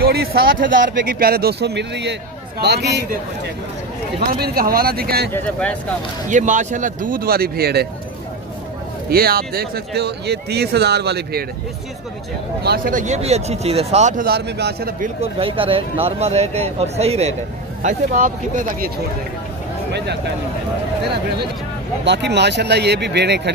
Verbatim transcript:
जोड़ी साठ हजार रुपए की प्यारे दोस्तों मिल रही है। बाकी इरफान भाई इनका हवाला दिखाएं। ये माशाल्लाह दूध वाली भेड़ है, ये आप देख सकते हो। ये तीस हजार वाली भेड़ है। इस चीज को भी माशाल्लाह ये भी अच्छी चीज है। साठ हजार में माशाल्लाह बिल्कुल भाई का रेट नॉर्मल रेट है और सही रेट है। ऐसे में आप कितने तक ये छोड़ देंगे? बाकी माशाल्लाह ये भी भेड़ें खड़ी